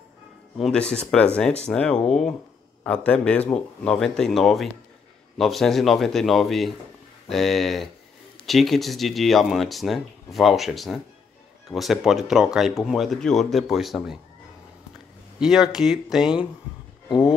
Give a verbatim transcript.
um desses presentes, né? Ou até mesmo noventa e nove, novecentos e noventa e nove é, tickets de diamantes, né? Vouchers, né? Que você pode trocar aí por moeda de ouro depois também. E aqui tem o